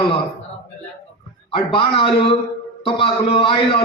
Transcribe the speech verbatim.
అటు బాణాలు తుపాకులు ఆయుధాలు